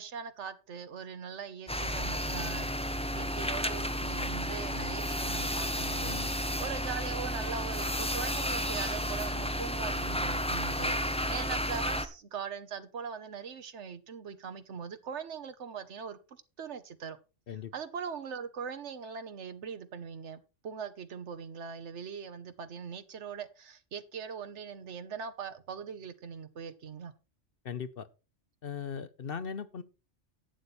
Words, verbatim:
ஃப்ரெஷ்ஷான காத்து, ஒரு நல்ல இயற்கை இயற்கையோட வந்து நிறைய ஒரு ஜாலியாகவும் நல்லா ஒரு குழந்தைங்களுக்கு அதே போல ஃப்ளவர்ஸ் கார்டன்ஸ் அது போல வந்து நிறைய விஷயம் இட்டுன்னு போய் காமிக்கும் போது குழந்தைங்களுக்கும் பார்த்தீங்கன்னா ஒரு புத்துணர்ச்சி தரும். கண்டிப்பா. அது போல உங்களோட குழந்தைங்கள்லாம் நீங்க எப்படி இது பண்ணுவீங்க? பூங்காக்கு இட்டுன்னு போவீங்களா? இல்ல வெளிய வந்து பார்த்தீங்கன்னா, நேச்சரோட இயற்கையோட ஒன்றிணைந்த எந்தனா ப பகுதிகளுக்கு நீங்க போயிருக்கீங்களா? கண்டிப்பா. அ நாங்க என்ன பண்